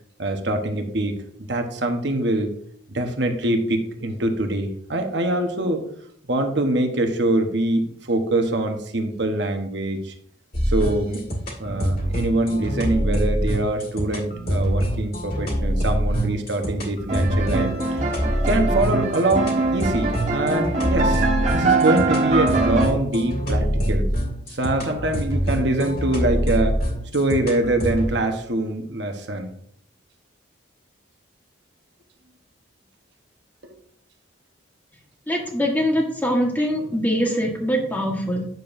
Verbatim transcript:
uh, starting a peak. That's something will definitely pick into today. I, I also want to make sure we focus on simple language. So uh, anyone listening, whether they are student, uh, working professional, someone restarting their financial life, can follow along easy. And yes, this is going to be a long, deep, practical. So sometimes you can listen to like a story rather than classroom lesson. Let's begin with something basic but powerful.